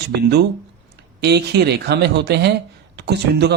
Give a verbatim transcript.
कुछ बिंदु एक ही रेखा में होते हैं, कुछ बिंदु का